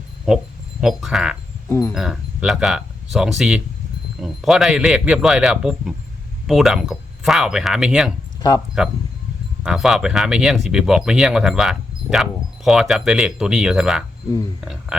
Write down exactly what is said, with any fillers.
หกหกห้าอ่าแล้วก็สองสี่พอได้เลขเรียบร้อยแล้วปุ๊บปูดำกับฟ้าวไปหาไม่เฮี้ยงครับครับอ่าฟ้าวไปหาไม่เฮี้ยงสิไปบอกไม่เฮี้ยงว่าท่านว่าจับพอจับได้เลขตัวนี้อยู่ท่านว่าอืม